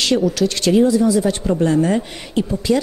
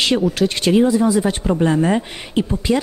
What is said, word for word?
się uczyć, chcieli rozwiązywać problemy i po pierwsze